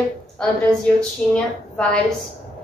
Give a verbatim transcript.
O Brasil tinha vários